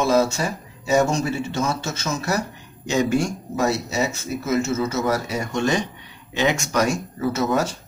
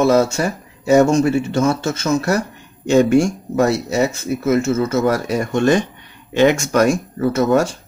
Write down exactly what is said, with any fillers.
বলা আছে a এবং b দুটি ধনাত্মক সংখ্যা ab by x equal to root over a হলে x by root over